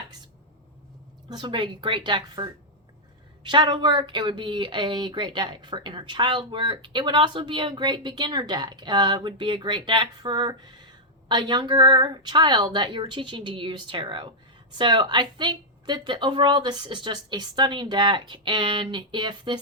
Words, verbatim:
This would be a great deck for shadow work. It would be a great deck for inner child work. It would also be a great beginner deck. Uh, it would be a great deck for a younger child that you were teaching to use tarot. So I think that the, overall this is just a stunning deck, and if this